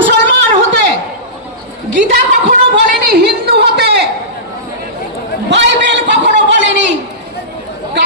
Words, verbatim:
মুসলমান হতে। গীতা কখনো বলেনি হিন্দু হতে, বাইবেল কখনো বলেনি